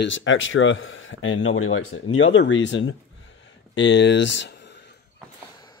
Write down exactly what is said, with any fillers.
is extra and nobody likes it. And the other reason is